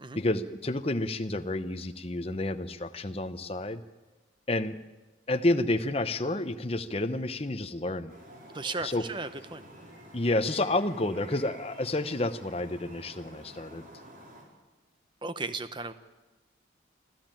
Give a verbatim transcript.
Mhm. because typically machines are very easy to use and they have instructions on the side. And at the end of the day, if you're not sure, you can just get in the machine and just learn. For sure, for sure, So yeah, good point. yeah, so, so I would go there because essentially that's what I did initially when I started. Okay, so kind of